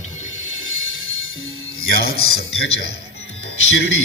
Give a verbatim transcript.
याच सध्याच्या शिर्डी